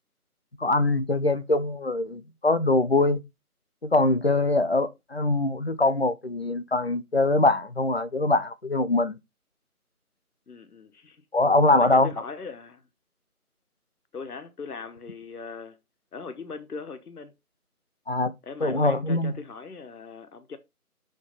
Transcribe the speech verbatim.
có ăn chơi game chung rồi có đồ vui, chứ còn chơi ở ở chứ còn một thì toàn chơi với bạn không à, chơi với bạn hoặc chơi một mình. Ừ, ừ. Ủa ông làm ở đâu? Tôi hỏi là tôi hả? Tôi làm thì uh, ở Hồ Chí Minh, tôi ở Hồ Chí Minh. À, em mà khoan cho cho tôi hỏi uh, ông chơi